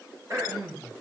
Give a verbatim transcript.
(no speech)